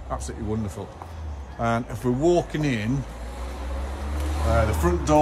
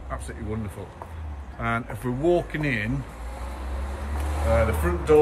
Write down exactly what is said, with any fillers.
Absolutely wonderful. And if we're walking in, uh, the front door